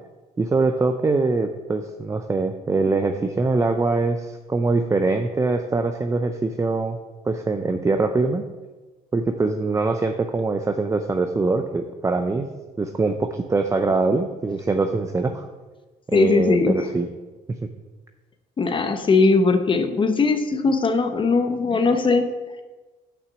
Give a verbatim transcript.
Y sobre todo que, pues, no sé, el ejercicio en el agua es como diferente a estar haciendo ejercicio, pues, en, en tierra firme, porque pues uno no siente como esa sensación de sudor, que para mí es como un poquito desagradable, si siendo sincero. Sí, sí, Eh, pero sí. sí. Nada, sí, porque, pues sí, es justo, no, no, o no sé.